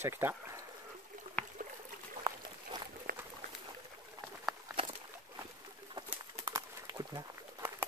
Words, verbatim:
Check that. Good now.